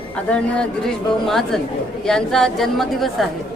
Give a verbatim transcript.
आदरणीय गिरीश भाऊ महाजन यांचा जन्मदिवस आहे।